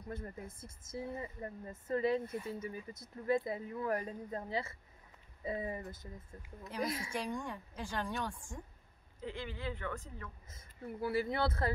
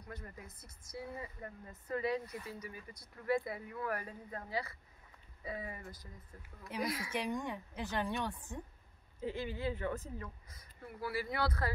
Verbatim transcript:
Moi je m'appelle Sixtine, là on a Solène qui était une de mes petites louvettes à Lyon euh, l'année dernière. Euh, bah, je te laisse présenter. Et moi c'est Camille, et j'ai un lion aussi. Et Émilie, elle vient aussi de Lyon. Donc on est venus entre amis.